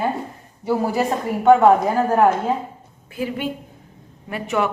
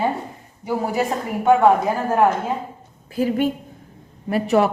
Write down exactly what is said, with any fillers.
जो मुझे स्क्रीन पर वाज़ेह नज़र आ रही है, फिर भी मैं चौक